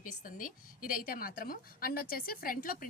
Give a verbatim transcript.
ఇస్తుంది ఇదైతే మాత్రము. అండ్ వచ్చేసి ఫ్రంట్ లో